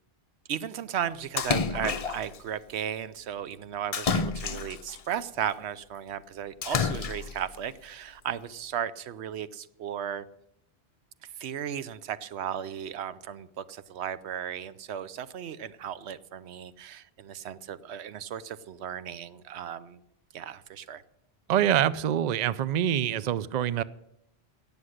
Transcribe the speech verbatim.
Even sometimes because I I I grew up gay, and so even though I wasn't able to really express that when I was growing up, 'cause I also was raised Catholic, I would start to really explore theories on sexuality, um, from books at the library, and so it's definitely an outlet for me in the sense of, uh in a source of learning, um, yeah, for sure. Oh, yeah, absolutely, and for me, as I was growing up